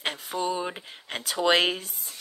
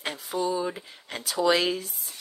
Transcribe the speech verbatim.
and food and toys.